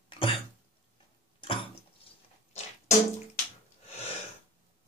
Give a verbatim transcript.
(no speech)